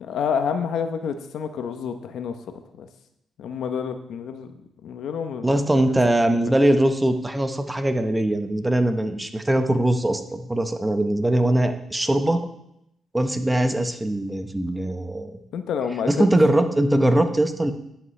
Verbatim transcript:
اهم حاجه فاكهه السمك الرز والطحينه والسلطه بس. هم دول من غير من غيرهم والله اصلا انت، بالنسبه لي الرز والطحينه والسلطه حاجه جانبيه. أنا بالنسبه لي انا مش محتاج اكل رز اصلا خلاص. انا بالنسبه لي وانا الشوربه وامسك بقى ازقز في ال في ال انت لو ما يا اسطى انت اكلتش. جربت انت جربت يا اسطى